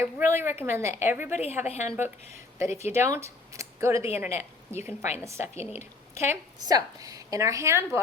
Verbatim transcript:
I really recommend that everybody have a handbook, but if you don't, go to the internet. You can find the stuff you need. Okay, so in our handbook,